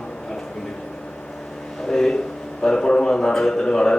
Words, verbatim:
പലപ്പോഴും നാടകത്തിൽ വളരെ